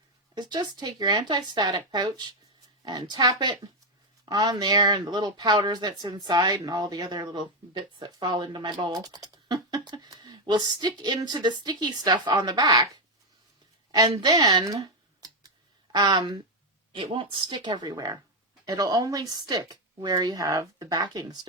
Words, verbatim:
is just take your anti-static pouch and tap it on there and the little powders that's inside and all the other little bits that fall into my bowl will stick into the sticky stuff on the back. And then um, it won't stick everywhere. It'll only stick where you have the backing stick.